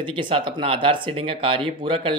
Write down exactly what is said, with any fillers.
व्यक्ति के साथ अपना आधार सीडिंग का कार्य पूरा कर